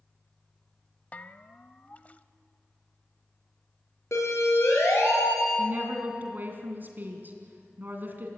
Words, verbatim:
He never looked away from his feet, nor lifted